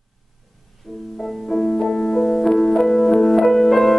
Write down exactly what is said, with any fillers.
(no speech)